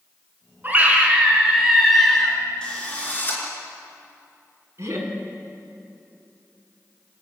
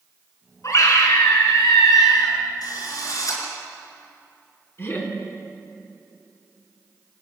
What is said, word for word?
(no speech)